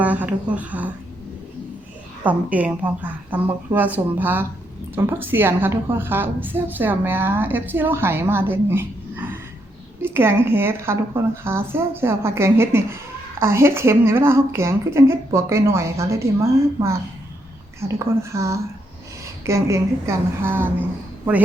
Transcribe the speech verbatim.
ปลาค่ะทุกคนค่ะตำเองพอค่ะตำบักทั่วสมพักสมพักเสียนค่ะทุกคนค่ะแซ่บแซ่บแม่เอฟซีเราหายมาเด่นนี่นี่แกงเฮ็ดค่ะทุกคนค่ะแซ่บแซ่บค่ะแกงเฮ็ดนี่อ่าเฮ็ดเค็มนี่เวลาเขาแกงคือจังเฮ็ดปวกไก่หน่อยค่ะเลยดีมากมากค่ะทุกคนค่ะแกงเองคือกันค่ะนี่